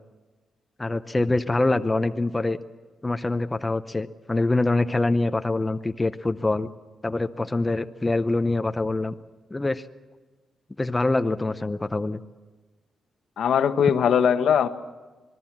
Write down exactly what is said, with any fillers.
আর হচ্ছে বেশ ভালো লাগলো অনেকদিন পরে তোমার সঙ্গে কথা হচ্ছে, মানে বিভিন্ন ধরনের খেলা নিয়ে কথা বললাম, ক্রিকেট, ফুটবল, তারপরে পছন্দের প্লেয়ার গুলো নিয়ে কথা বললাম। তো বেশ বেশ ভালো লাগলো তোমার সঙ্গে কথা বলে। আমারও খুবই ভালো লাগলো।